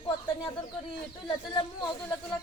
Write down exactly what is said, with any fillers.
কত নিয়ে আদর করি তুইলা তুইলা মুখ তুলা তুলা